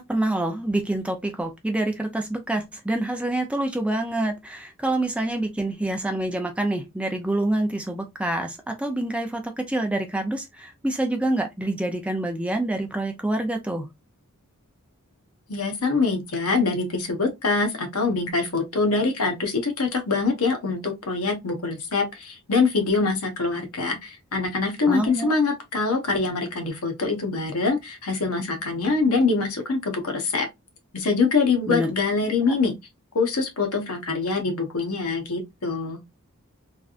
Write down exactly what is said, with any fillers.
Pernah loh bikin topi koki dari kertas bekas dan hasilnya tuh lucu banget. Kalau misalnya bikin hiasan meja makan nih dari gulungan tisu bekas atau bingkai foto kecil dari kardus, bisa juga nggak dijadikan bagian dari proyek keluarga tuh? Hiasan meja dari tisu bekas atau bingkai foto dari kardus itu cocok banget ya untuk proyek buku resep dan video masa keluarga. Anak-anak tuh makin Oh, semangat kalau karya mereka difoto itu bareng hasil masakannya dan dimasukkan ke buku resep. Bisa juga dibuat bener. galeri mini khusus foto prakarya di bukunya gitu.